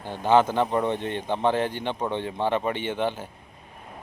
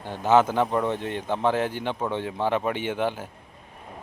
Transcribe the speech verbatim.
દાંત ના પડવા જોઈએ. તમારે હજી ન પડવો જોઈએ, મારા પડીએ તો હાલે.